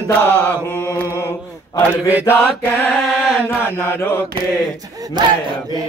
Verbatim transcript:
हूँ अलविदा कहना न रोके मैं अभी